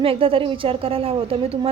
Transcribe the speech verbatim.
तुम्ही एकदा तरी विचार करायला हवं होतं. मी तुम्हाला